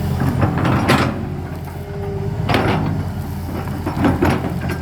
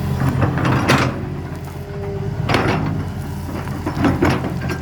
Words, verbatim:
(no speech)